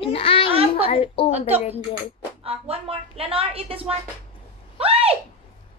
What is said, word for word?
Nine uh, are older than you. Uh, one more. Lenore, eat this one. Hi!